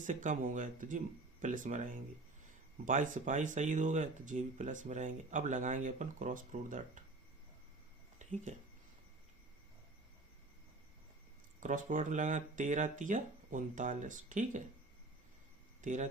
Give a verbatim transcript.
से कम हो गए तो जी प्लस में रहेंगे, बाईस सिपाही शहीद हो गए तो ये भी प्लस में रहेंगे। अब लगाएंगे अपन क्रॉस प्रोडक्ट, ठीक है। क्रॉस प्रोडक्ट में लगाए तेरह तिया उनतालीस, ठीक है। तेरह